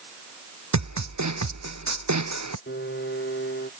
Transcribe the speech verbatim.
(no speech)